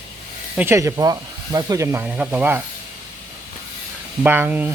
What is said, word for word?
ไม่ใช่เฉพาะไว้เพื่อจำหน่ายนะครับแต่ว่าบาง